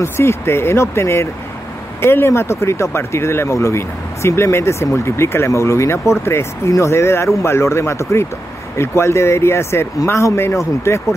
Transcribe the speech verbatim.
Consiste en obtener el hematocrito a partir de la hemoglobina. Simplemente se multiplica la hemoglobina por tres y nos debe dar un valor de hematocrito, el cual debería ser más o menos un tres por ciento